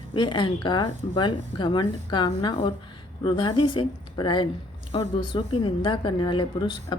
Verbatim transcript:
वे अहंकार, बल, घमंड, कामना और क्रोधादि से परायण और दूसरों की निंदा करने वाले पुरुष